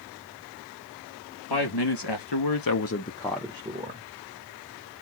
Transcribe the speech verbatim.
Five minutes afterwards, I was at the cottage door.